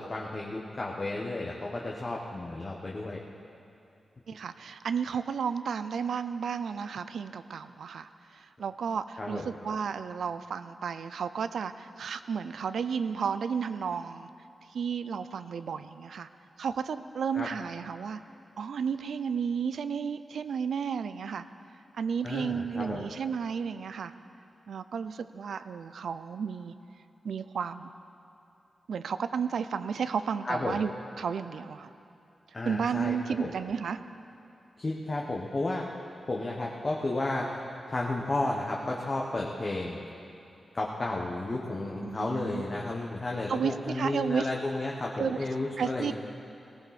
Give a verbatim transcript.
ฟังเพลงยุคเก่าไปเรื่อยๆแล้วเขาก็จะชอบเหมือนเราไปด้วยนี่ค่ะอันนี้เขาก็ร้องตามได้บ้างบ้างแล้วนะคะเพลงเก่าๆอะค่ะแล้วก็ครับผมรู้สึกว่าเออเราฟังไปเขาก็จะคเหมือนเขาได้ยินพอได้ยินทำนองที่เราฟังบ่อยๆอย่างเงี้ยค่ะเขาก็จะเริ่มทายครับอะค่ะว่าอ๋ออันนี้เพลงอันนี้ใช่ไหมใช่ไหมแม่อะไรอย่างเงี้ยค่ะอันนี้เพอาลงอย่างครับผมงี้ใช่ไหมอะไรอย่างเงี้ยค่ะเออก็รู้สึกว่าเออเขามีมีความเหมือนเขาก็ตั้งใจฟังไม่ใช่เขาฟังครับผมแต่ว่าอยู่กับเขาอย่างเดียวอะค่ะอาคุณบ้านใช่ครับผม คิดเหมือนกันไหมคะคิดครับผมเพราะว่าผมนะครับก็คือว่าทางคุณพ่อนะครับก็ชอบเปิดเพลงเก่าๆยุคของเขาเลยนะครับของท่านเลยก็พวก Elvis ไหมคะ Queen อะไร Elvis พวกเนี้ยครับผม Elvis Elvis Presley Presley